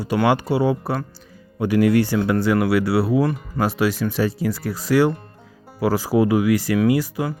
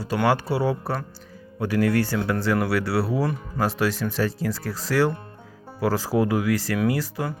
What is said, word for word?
Автомат коробка, один і вісім бензиновий двигун на сто сімдесят кінських сил, по розходу вісім місто.